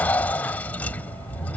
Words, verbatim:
(no speech)